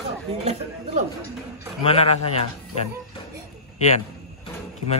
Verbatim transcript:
Gimana rasanya, Yan? Yan, gimana?